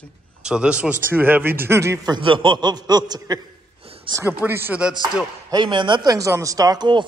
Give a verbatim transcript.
So this was too heavy duty for the oil filter. So I'm pretty sure that's still, hey man, that thing's on the stock oil